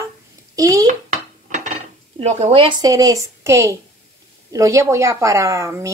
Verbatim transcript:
Y lo que voy a hacer es que lo llevo ya para mi